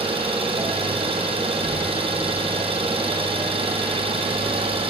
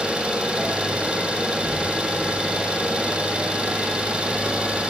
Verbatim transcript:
(no speech)